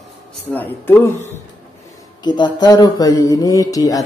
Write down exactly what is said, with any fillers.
Setelah itu kita taruh bayi ini di atas